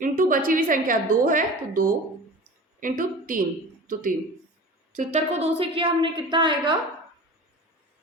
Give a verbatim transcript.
into बची हुई संख्या दो है तो दो, इंटू तीन तो तीन, सत्तर को दो से किया हमने कितना आएगा